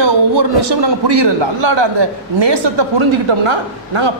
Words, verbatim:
ஒவ்வொரு நிமிஷமும் நாங்கள் புரிகிறதில்ல. அல்லாட அந்த நேசத்தை புரிஞ்சுக்கிட்டோம்னா நாங்கள்